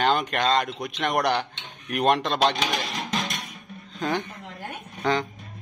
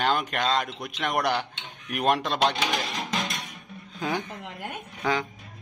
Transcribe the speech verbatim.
ఆమెకి ఆడికి వచ్చినా కూడా ఈ వంటల బాధ్యత